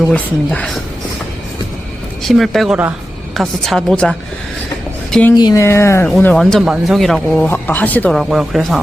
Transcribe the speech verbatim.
놀고 있습니다. 힘을 빼거라. 가서 자보자. 비행기는 오늘 완전 만석이라고 아까 하시더라고요. 그래서